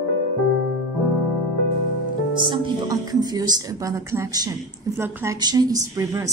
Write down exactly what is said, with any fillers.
Some people are confused about the collection. If the collection is reversed,